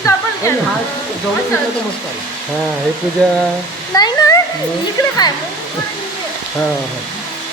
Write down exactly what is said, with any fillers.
हा हे पूजा नाही ना इकडे काय हा हा